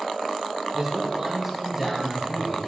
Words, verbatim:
This will calm him down and cool.